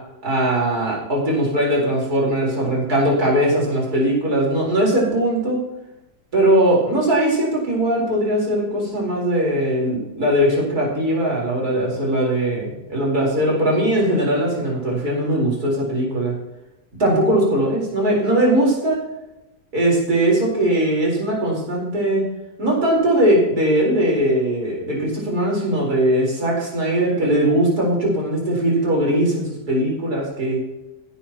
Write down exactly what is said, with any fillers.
a Optimus Prime de Transformers arrancando cabezas en las películas, no, no es el punto, pero no sé, ahí siento que igual podría ser cosas más de la dirección creativa a la hora de hacer la de El Hombre de Acero. Para mí en general la cinematografía no me gustó esa película, tampoco los colores, no me, no me gusta este, eso que es una constante, no tanto de, de él, de, de Christopher Nolan, sino de Zack Snyder, que le gusta mucho poner este filtro gris en sus películas, que